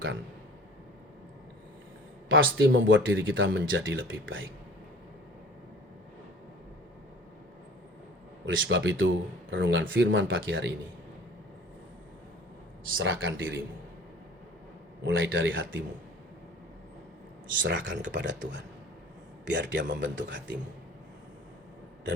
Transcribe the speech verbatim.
pasti membuat diri kita menjadi lebih baik. Oleh sebab itu, renungan firman pagi hari ini, serahkan dirimu, mulai dari hatimu, serahkan kepada Tuhan, biar Dia membentuk hatimu.